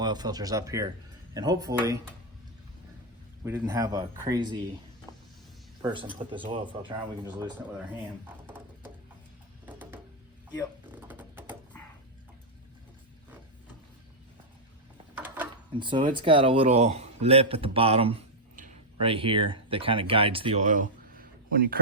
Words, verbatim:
oil filters up here. And hopefully we didn't have a crazy person put this oil filter on. We can just loosen it with our hand. Yep. And so it's got a little lip at the bottom right here that kind of guides the oil. When you